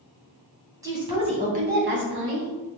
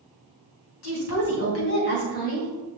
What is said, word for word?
Do you suppose he opened it? asked Connie.